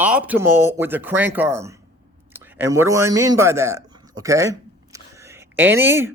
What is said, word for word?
optimal with the crank arm. And what do I mean by that? Okay? Any